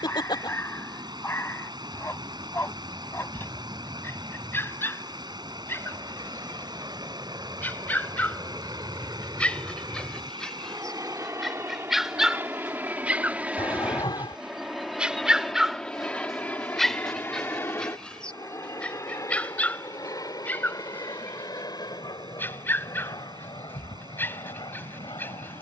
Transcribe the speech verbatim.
(no speech)